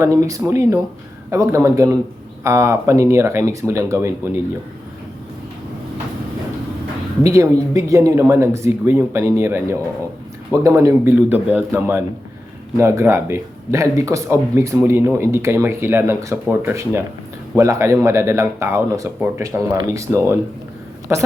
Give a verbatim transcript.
ni Migs Molino, ay wag naman ganun uh, paninira kay Migs Molino ang gawin po ninyo. Bigyan, bigyan nyo naman ng zigway yung paninira nyo. Oo. Wag naman yung below the belt naman na grabe. Dahil because of Migs Molino, hindi kayo makikilala ng supporters niya. Wala kayong madadalang tao ng supporters ng mga Migs noon.